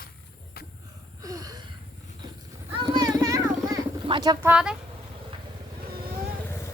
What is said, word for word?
Mà chụp thật đấy.